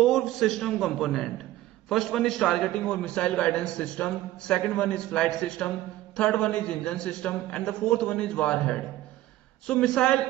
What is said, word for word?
four system component. First one is targeting or missile guidance system, second one is flight system, third one is engine system, and the fourth one is warhead. So missile